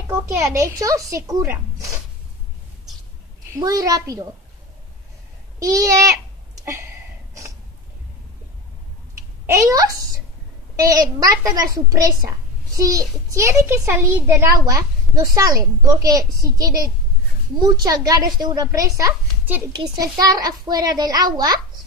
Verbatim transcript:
Lo que han hecho se cura muy rápido y eh, ellos eh, matan a su presa. Si tienen que salir del agua, no salen, porque si tienen muchas ganas de una presa, tienen que saltar afuera del agua